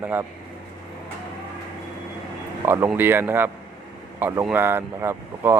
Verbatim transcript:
นะครับปลอดโรงเรียนนะครับปลอดโรงงานนะครับแล้วก็